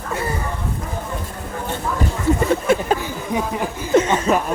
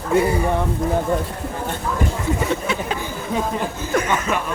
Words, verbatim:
Birin lang, bunga ko.